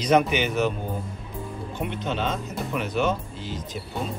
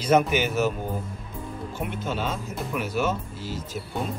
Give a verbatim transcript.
이 상태에서 뭐 컴퓨터나 핸드폰에서 이 제품